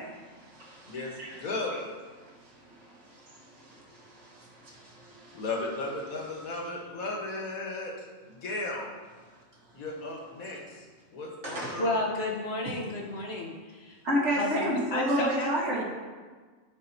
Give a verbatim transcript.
Yes, good. Love it, love it, love it, love it, love it. Gail, you're up next. What's going on? Well, good morning, good morning. I'm, I'm so tired.